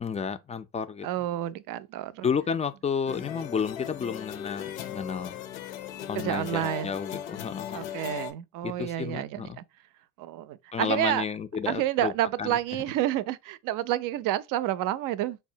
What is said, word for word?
Enggak, kantor gitu. Oh, di kantor. Dulu kan waktu ini mah belum kita belum mengenal mengenal Kerja online jarak online. jauh gitu, heeh heeh. Oke. Oh, Gitu iya sih, iya Mbak, iya heeh. iya. Oh, akhirnya Pengalaman yang tidak akhirnya da dapet terlupakan. lagi dapet lagi kerjaan setelah berapa lama itu?